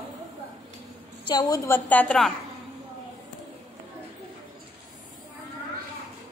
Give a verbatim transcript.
चौद वत्ता त्रण